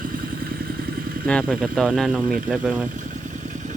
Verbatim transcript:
หน้าเพิ่นก็ต่อหน้าน้องมิดแล้วเบิ่งไว้